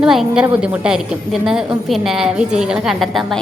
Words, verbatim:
ഭയങ്കര ബുദ്ധിമുട്ടായിരിക്കും ഇതിന്ന് പിന്നെ വിജയികളെ കണ്ടെത്താൻ.